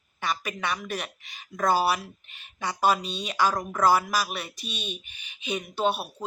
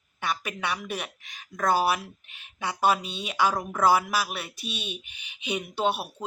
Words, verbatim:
นะเป็นน้ำเดือดร้อนนะตอนนี้อารมณ์ร้อนมากเลยที่เห็นตัวของคุณ